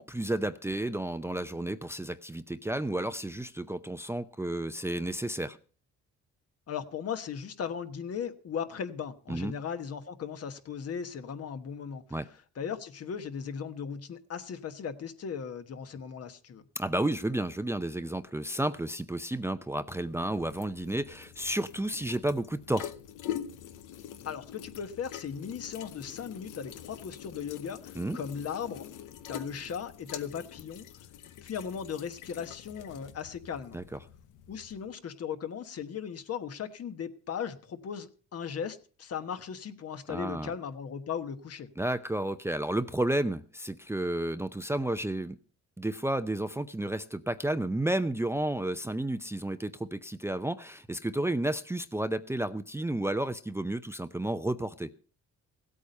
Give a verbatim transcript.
plus adapté dans dans la journée pour ces activités calmes ou alors c'est juste quand on sent que c'est nécessaire? Alors pour moi, c'est juste avant le dîner ou après le bain. En Mmh mh. général, les enfants commencent à se poser, c'est vraiment un bon moment. Ouais. D'ailleurs, si tu veux, j'ai des exemples de routines assez faciles à tester, heu, durant ces moments-là, si tu veux. Ah bah oui, je veux bien, je veux bien des exemples simples si possible, hein, pour après le bain ou avant le dîner, surtout si j'ai pas beaucoup de temps. Alors, ce que tu peux faire, c'est une mini séance de cinq minutes avec trois postures de yoga, Mmh. comme l'arbre, tu as le chat et tu as le papillon, puis un moment de respiration, heu, assez calme. D'accord. Ou sinon, ce que je te recommande, c'est lire une histoire où chacune des pages propose un geste. Ça marche aussi pour installer le Ah. calme avant le repas ou le coucher. D'accord, OK. Alors le problème, c'est que dans tout ça, moi, j'ai des fois des enfants qui ne restent pas calmes, même durant, heu, cinq minutes, s'ils ont été trop excités avant. Est-ce que tu aurais une astuce pour adapter la routine ou alors est-ce qu'il vaut mieux tout simplement reporter?